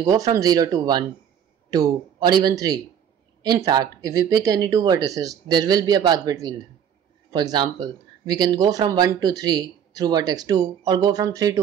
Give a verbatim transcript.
go from zero to one, two or even three. In fact, if we pick any two vertices, there will be a path between them. For example, we can go from one to three through vertex two or go from three to